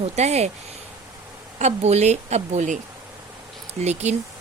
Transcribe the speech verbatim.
होता है। अब बोले अब बोले लेकिन